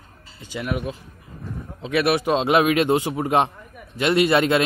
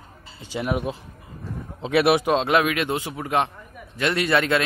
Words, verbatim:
इस चैनल को। ओके दोस्तों, अगला वीडियो दो सौ फुट का जल्द ही जारी करेंगे।